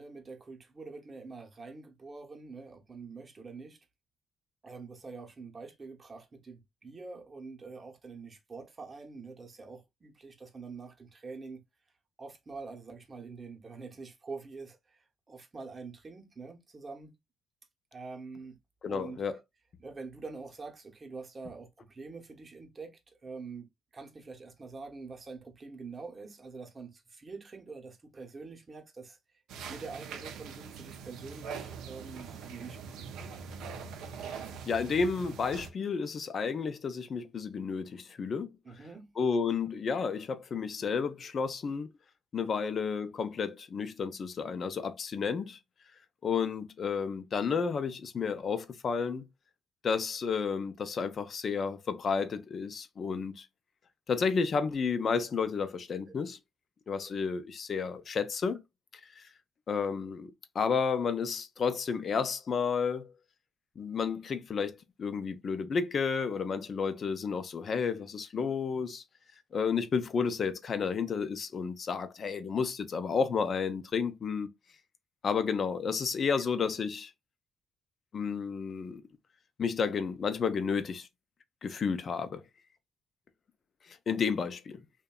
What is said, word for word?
ne, mit der Kultur, da wird man ja immer reingeboren, ne, ob man möchte oder nicht. Ähm, du hast da ja auch schon 'n Beispiel gebracht mit dem Bier und, äh, auch dann in den Sportvereinen, ne? Das ist ja auch üblich, dass man dann nach dem Training oft mal also, sage ich mal, in den wenn man jetzt nicht Profi ist, oft mal einen trinkt, ne, zusammen. Ähm, Genau, und, ja. ne, wenn du dann auch sagst, okay, du hast da auch Probleme für dich entdeckt, ähm, kannst du mir vielleicht erst mal sagen, was dein Problem genau ist? Also, dass man zu viel trinkt oder dass du persönlich merkst, dass dir der Alkoholkonsum für dich persönlich, ähm, nicht gut tut? Ja, in dem Beispiel ist es eigentlich, dass ich mich bisschen genötigt fühle. Mhm. Und ja, ich habe für mich selber beschlossen, 'ne Weile komplett nüchtern zu sein, also abstinent. Und, ähm, dann, ne, habe ich ist mir aufgefallen, dass, ähm, das einfach sehr verbreitet ist. Und tatsächlich haben die meisten Leute da Verständnis, was, äh, ich sehr schätze. Ähm, aber man ist trotzdem erst mal man kriegt vielleicht irgendwie blöde Blicke oder manche Leute sind auch so: „Hey, was ist los?“ Äh, und ich bin froh, dass da jetzt keiner dahinter ist und sagt: „Hey, du musst jetzt aber auch mal einen trinken.“ Aber genau, es ist eher so, dass ich, hm, mich da gen manchmal genötigt gefühlt habe. In dem Beispiel.